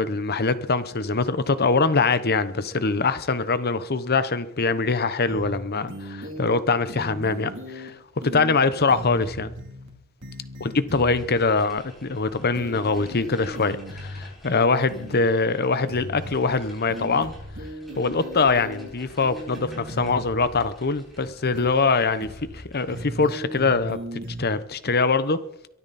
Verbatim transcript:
المحلات بتاع مستلزمات القطط او رمل عادي يعني، بس الاحسن الرمل المخصوص ده عشان بيعمل ريحه حلوه لما لو القطه عمل فيه حمام يعني. وبتتعلم عليه بسرعه خالص يعني. وتجيب طبقين كده، وطبقين غويطين كده شويه، آه، واحد آه، واحد للاكل وواحد للميه طبعا. هو القطه يعني نظيفه وبتنضف نفسها معظم الوقت على طول، بس اللي هو يعني في في في فرشه كده بتشت- بتشتريها برضه